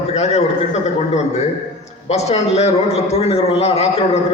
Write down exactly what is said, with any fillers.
அதுக்காக ஒரு திட்டத்தை கொண்டு வந்து பஸ் ஸ்டாண்டில் ரோட்டில் தூங்கினுக்கிறவங்கலாம் ராத்திரி